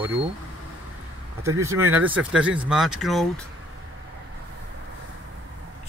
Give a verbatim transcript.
vodu. A teď bychom měli na deset vteřin zmáčknout